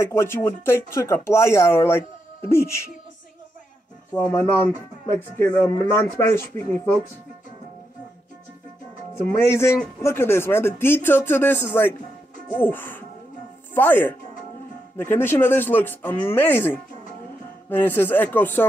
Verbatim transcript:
like what you would take to a playa or like the beach. For all my non-Mexican, um, non-Spanish speaking folks. It's amazing. Look at this, man. The detail to this is like, oof, fire. The condition of this looks amazing. And it says Echo Sun.